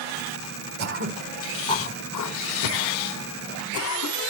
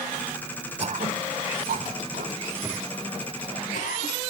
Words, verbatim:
(no speech)